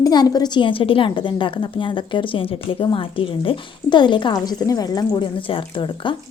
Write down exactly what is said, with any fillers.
ഞാനിപ്പോൾ ഒരു ചീനച്ചട്ടിയിലാണ് ഇത് ഉണ്ടാക്കുന്നത്. അപ്പോൾ ഞാൻ അതൊക്കെ ഒരു ചീനച്ചട്ടിയിലേക്ക് മാറ്റിയിട്ടുണ്ട്. എന്നിട്ട് അതിലേക്ക് ആവശ്യത്തിന് വെള്ളം കൂടി ഒന്ന് ചേർത്ത് കൊടുക്കുക.